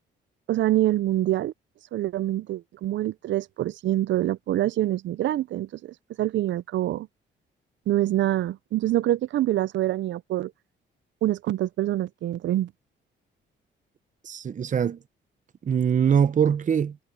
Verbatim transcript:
O sea, a nivel mundial, solamente como el tres por ciento de la población es migrante, entonces, pues al fin y al cabo no es nada. Entonces no creo que cambie la soberanía por unas cuantas personas que entren. Sí, o sea, no porque